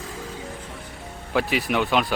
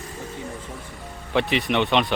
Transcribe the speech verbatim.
પચીસ નવ સડસઠ